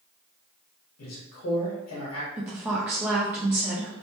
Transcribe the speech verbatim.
It is a core in our act. But the fox laughed and said,